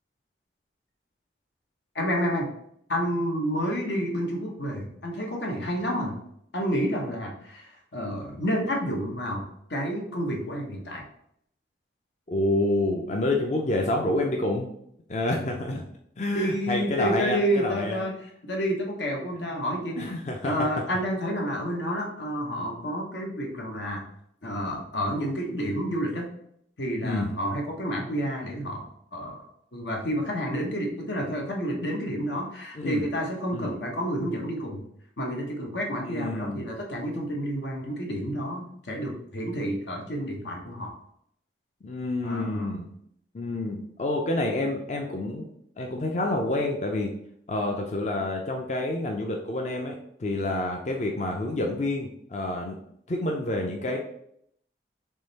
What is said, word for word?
em em em em anh mới đi bên Trung Quốc về, anh thấy có cái này hay lắm à. Anh nghĩ rằng là ờ, nên áp dụng vào cái công việc của em hiện tại. Ồ, anh mới đi Trung Quốc về sao không rủ em đi cùng? À, hay, Đi cái nào đi, hay ta á, cái đi nào ta, hay á? ta, ta đi ta có kèo không sao hỏi chi. Ờ, anh đang thấy rằng là ở bên đó, đó ờ, họ có cái việc rằng là ờ, ở những cái điểm du lịch đó thì là Ừ. họ hay có cái mã quy rờ để họ ờ, và khi mà khách hàng đến cái điểm, tức là khách du lịch đến cái điểm đó thì Ừ. người ta sẽ không Ừ. cần phải có người hướng dẫn đi cùng, mà người ta chỉ cần quét mã quy rờ vào đó thì là tất cả những thông tin liên quan đến cái điểm đó sẽ được hiển thị ở trên điện thoại của họ. Ờ, Ừm, ừm. Ô, cái này em em cũng em cũng thấy khá là quen, tại vì ờ, thật sự là trong cái ngành du lịch của bên em ấy thì là cái việc mà hướng dẫn viên ờ, thuyết minh về những cái